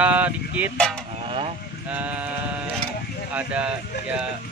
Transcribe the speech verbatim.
dikit, uh, ada ya